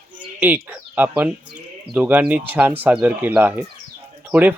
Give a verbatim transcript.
एक आपण दोघांनी छान सादर केला आहे. थोडे